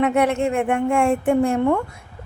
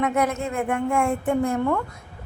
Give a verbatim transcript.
కొనగలిగే విధంగా అయితే మేము